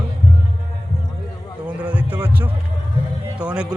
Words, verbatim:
তো বন্ধুরা দেখতে পাচ্ছ তো অনেকগুলো